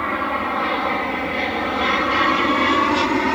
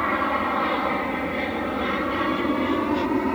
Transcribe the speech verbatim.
(no speech)